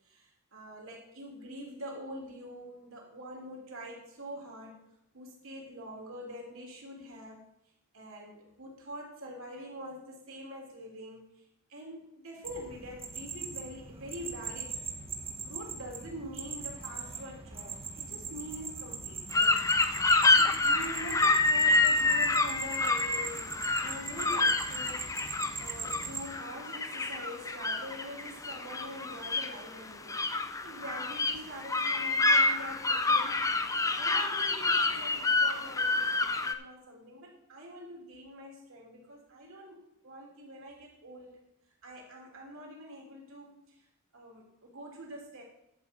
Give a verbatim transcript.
Uh, like you grieve the old you, the one who tried so hard, who stayed longer than they should have, and who thought surviving was the same as living. And definitely that grief is very, very valid. Growth doesn't mean the past was wrong. It just means it's complete. Like you may not have thought that you were someone else. You don't like to uh, do hard exercise rather than just someone who enjoys the life. So gradually you start feeling that okay, I don't want to get strength because my life is suffering or something, but I want to gain my strength because I don't want to when I get old. I am I'm not even able to um, go through the step.